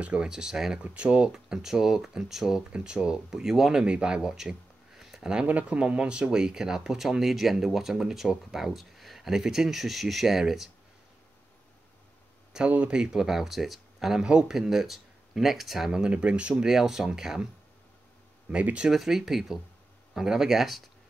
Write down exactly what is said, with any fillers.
was going to say, and I could talk and talk and talk and talk, but you honour me by watching. And I'm going to come on once a week and I'll put on the agenda what I'm going to talk about, and if it interests you, share it. Tell other people about it. And I'm hoping that next time I'm going to bring somebody else on cam, maybe two or three people. I'm going to have a guest,